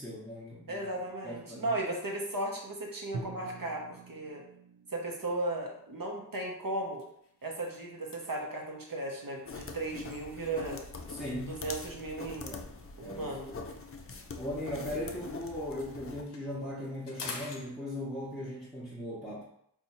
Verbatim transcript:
Exatamente. Não, e você teve sorte que você tinha como marcar, porque se a pessoa não tem como, essa dívida, você sabe, o cartão de crédito, né? De três mil vira Sim. duzentos mil em um ano. Ô, Aninha, peraí que eu, vou, eu tenho que jantar aqui, a mãe tá chamando, e depois eu volto e a gente continua o papo.